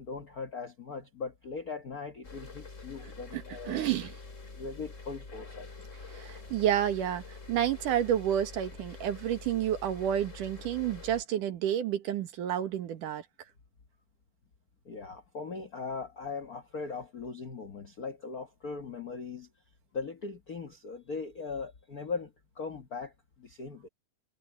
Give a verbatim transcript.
don't hurt as much, but late at night it will hit you when uh, with full force, I think. Yeah, yeah. Nights are the worst, I think. Everything you avoid drinking just in a day becomes loud in the dark. Yeah, for me, uh, I am afraid of losing moments like laughter, memories, the little things. uh, They uh, never come back the same way.